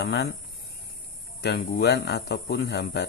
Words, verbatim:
gangguan ataupun hambatan